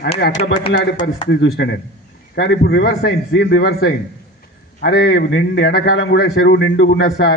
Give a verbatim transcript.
అని అట్లా బతిలాడే పరిస్థితి చూసిన నేను. కానీ ఇప్పుడు రివర్స్ అయింది, సీన్ రివర్స్ అయింది. అరే నిండు ఎండాకాలం కూడా చెరువు నిండుగున్నది సార్,